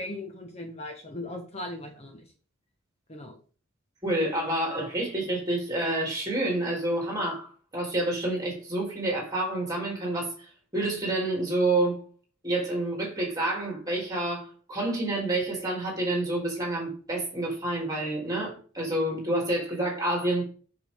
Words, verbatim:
welchen Kontinent war ich schon? In Australien war ich auch noch nicht. Genau. Cool, aber richtig, richtig äh, schön. Also Hammer. Da hast du ja bestimmt echt so viele Erfahrungen sammeln können. Was würdest du denn so jetzt im Rückblick sagen? Welcher Kontinent, welches Land hat dir denn so bislang am besten gefallen? Weil, ne, also du hast ja jetzt gesagt, Asien